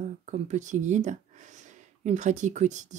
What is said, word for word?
comme petit guide. Une pratique quotidienne.